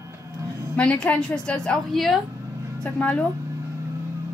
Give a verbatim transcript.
Meine kleine Schwester ist auch hier. Sag mal hallo.